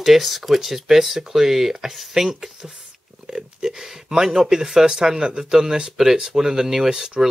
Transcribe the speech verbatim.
disc, which is basically, I think, the f it might not be the first time that they've done this, but it's one of the newest releases.